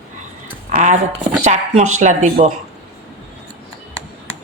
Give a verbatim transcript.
আর চাট মশলা দিব।